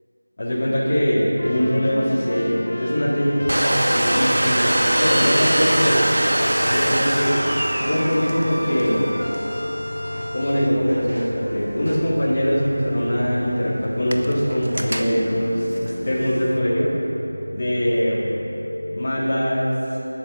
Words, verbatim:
Haz de cuenta que hubo un problema así serio. Es una técnica. Como que, ¿cómo le digo? Porque no se me suerte. Unos compañeros empezaron a interactuar con otros compañeros externos del colegio de malas